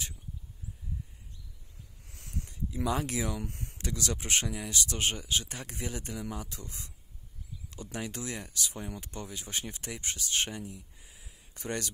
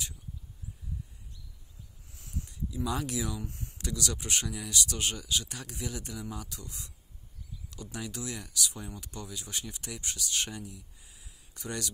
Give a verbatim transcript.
I magią tego zaproszenia jest to, że, że tak wiele dylematów odnajduje swoją odpowiedź właśnie w tej przestrzeni, która jest